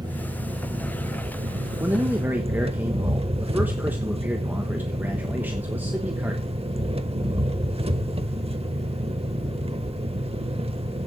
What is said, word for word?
When the newly married pair came home, the first person who appeared to offer his congratulations was Sidney Carton.